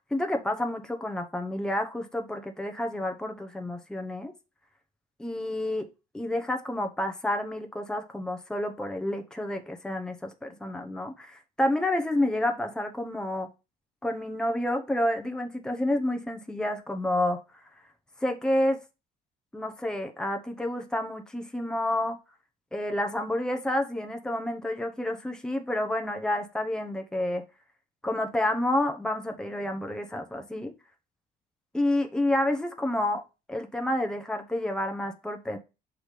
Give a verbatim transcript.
Siento que pasa mucho con la familia, justo porque te dejas llevar por tus emociones y, y dejas como pasar mil cosas como solo por el hecho de que sean esas personas, ¿no? También a veces me llega a pasar como con mi novio, pero eh, digo, en situaciones muy sencillas como sé que es, no sé, a ti te gusta muchísimo eh, las hamburguesas y en este momento yo quiero sushi, pero bueno, ya está bien de que como te amo, vamos a pedir hoy hamburguesas o así. Y, y a veces como el tema de dejarte llevar más por, pe-